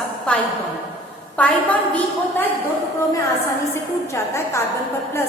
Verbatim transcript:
Pi bond. Pi bond weak होता है, दो टुकड़ों में आसानी से टूट जाता है, कार्बन पर प्लस